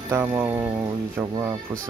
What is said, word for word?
Kita mau coba push